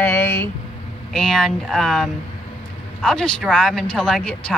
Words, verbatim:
and um, I'll just drive until I get tired.